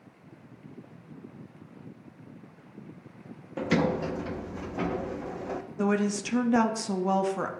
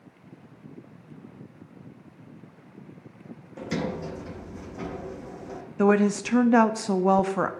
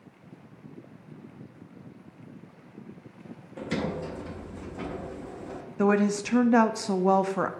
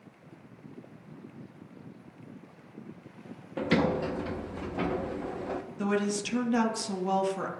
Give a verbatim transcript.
Though it has turned out so well for